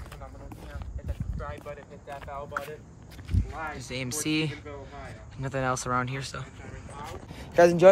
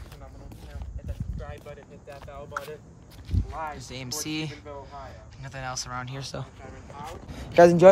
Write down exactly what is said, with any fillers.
This is A M C. Nothing else around here, so. You guys enjoy?